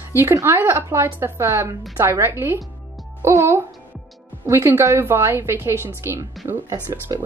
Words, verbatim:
You can either apply to the firm directly, or we can go via vacation scheme. Ooh, S looks a bit